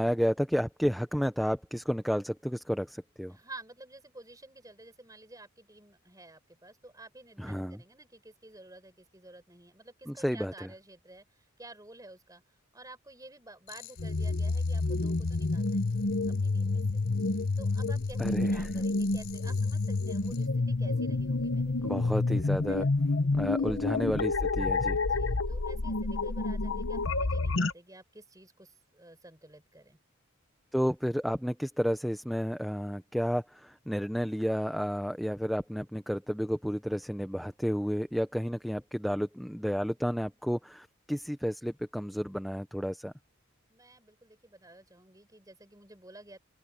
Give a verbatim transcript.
आया गया था कि आपके हक में था, आप किसको निकाल सकते हो, किसको रख सकते हो। हाँ, मतलब जैसे पोजीशन के चलते, जैसे मान लीजिए आपकी टीम है आपके पास, तो आप ही निर्धारित हाँ करेंगे ना कि किसकी ज़रूरत है, किसकी ज़रूरत नहीं है, मतलब किसको सही क्या बात है। कार्य क्षेत्र है, क्या रोल है उसका। और आपको ये भी बा, बाध्य कर दिया गया है कि आपको दो को तो निकालना है अपनी टीम में से। तो अब आप कैसे अरे चुनाव करेंगे, कैसे आप समझ सकते हैं वो स्थिति कैसी रही होगी मेरे लिए। बहुत ही ज़्यादा अ, उलझाने वाली स्थिति है जी। जी, तो ऐसी स्थिति कई बार आ जाती है कि आप समझ ही नहीं पाते कि आप किस चीज़ को स- अ, संतुलित करें। तो फिर आपने किस तरह से इसमें अ, क्या निर्णय लिया, अ, या फिर आपने अपने कर्तव्य को पूरी तरह से निभाते हुए, या कहीं न कहीं आपकी दालु दयालुता ने आपको किसी फैसले पे कमज़ोर बनाया थोड़ा-सा? मैं बिल्कुल देखिए बताना चाहूँगी कि जैसे कि मुझे बोला गया